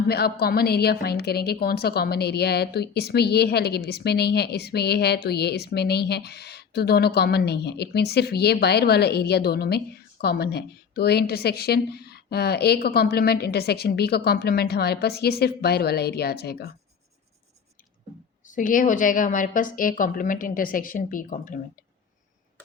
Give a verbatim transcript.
में आप common area find करें कि कौन सा कॉमन एरिया है। तो इसमें ये है लेकिन इसमें नहीं है, इसमें ये है तो ये इसमें नहीं है, तो दोनों कॉमन नहीं है। इट मीन्स सिर्फ ये बाहर वाला एरिया दोनों में कॉमन है। तो ए इंटरसेक्शन ए का कॉम्प्लीमेंट इंटरसेक्शन बी का कॉम्प्लीमेंट हमारे पास ये सिर्फ बाहर वाला एरिया आ जाएगा। सो so, ये हो जाएगा हमारे पास A complement intersection B complement.